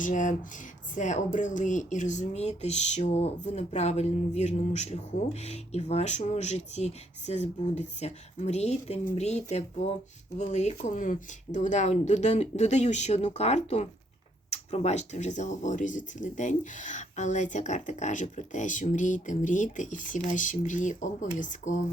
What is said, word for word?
вже це обрали і розумієте, що ви на правильному, вірному шляху, і в вашому житті все збудеться. Мрійте, мрійте по-великому. Додаю ще одну карту. Пробачте, вже заговорюю за цілий день, але ця карта каже про те, що мрійте, мрійте, і всі ваші мрії обов'язково